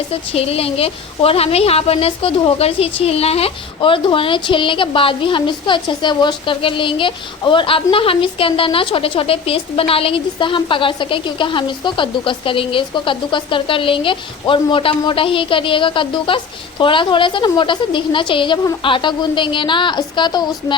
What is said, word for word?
से छील लेंगे और हमें यहाँ पर ना इसको धोकर ही छीलना है और धोने छीलने के बाद भी हम इसको अच्छे से वॉश करके लेंगे और अब ना हम इसके अंदर ना छोटे छोटे पीस बना लेंगे जिससे हम पकड़ सकें, क्योंकि हम इसको कद्दूकस करेंगे। इसको कद्दूकस कर कर लेंगे और मोटा मोटा ही करिएगा कद्दूकस, थोड़ा थोड़ा सा ना मोटा सा दिखना चाहिए। जब हम आटा गूंदेंगे ना इसका तो उसमें